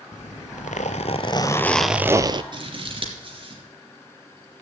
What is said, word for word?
(no speech)